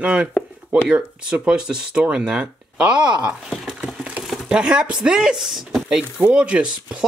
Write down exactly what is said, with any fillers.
know what you're supposed to store in that. Ah! Perhaps this! A gorgeous